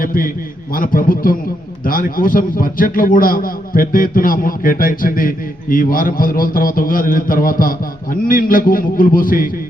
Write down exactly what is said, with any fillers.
చెప్పి మన ప్రభుత్వం దానికోసం బడ్జెట్ లో కూడా పెద్ద ఎత్తున అమౌంట్ కేటాయించింది. ఈ వారం పది రోజుల తర్వాత ఉగాది తర్వాత అన్ని ఇండ్లకు ముగ్గులు పోసి